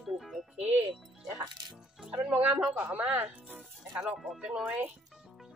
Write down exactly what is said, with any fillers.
สุกโอเคเนี่ยค่ะถ้าเป็นโมงามเขาก็เอามานะคะลอกออกจังน้อย